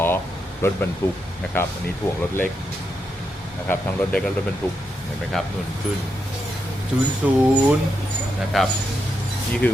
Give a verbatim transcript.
รถบรรทุกนะครับอันนี้ถ่วงรถเล็กนะครับทั้งรถเล็กและรถบรรทุกเห็นไหมครับนุ่นขึ้นศูนย์ศูนย์นะครับนี่คือ